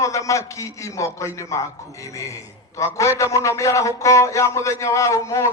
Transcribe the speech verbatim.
Muthamaki imoko-ini maku. Amen. Twakwenda muno miarahuko ya muthenya wa umuthi.